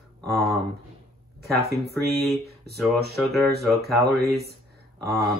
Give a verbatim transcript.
um, caffeine free, zero sugar, zero calories. Um,